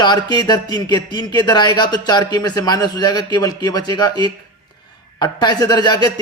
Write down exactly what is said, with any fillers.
चार के इधर तीन के, तीन के इधर आएगा तो चार के में से माइनस हो जाएगा, केवल के बचेगा एक। अट्ठाईस इधर जाके